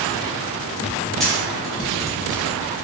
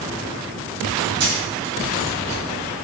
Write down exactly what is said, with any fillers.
(no speech)